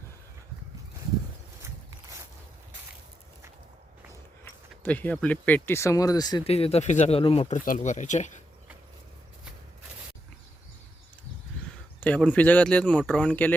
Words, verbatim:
तर ही आपली पेटी समोर दिसते ती तिथं फिजा घालून मोटर चालू करायची आहे. तर आपण फिजा घातली, मोटर ऑन केले.